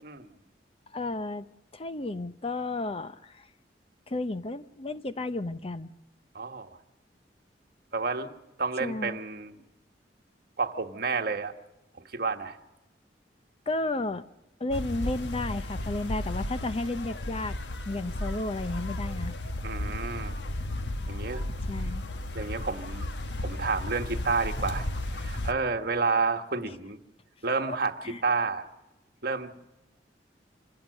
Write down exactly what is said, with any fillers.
อืมเอ่อถ้าหญิงก็คือหญิงก็เล่นกีตาร์อยู่เหมือนกันอ๋อแปลว่าต้องเล่ใช่นเป็นกว่าผมแน่เลยอ่ะผมคิดว่านะก็เล่นเล่นได้ค่ะก็เล่นได้แต่ว่าถ้าจะให้เล่นยากๆอย่างโซโล่อะไรเงี้ยไม่ได้นะอืมอย่างนี้ใช่อย่างนี้ผมผมถามเรื่องกีตาร์ดีกว่าเออเวลาคุณหญิงเริ่มหัดกีตาร์เริ่ม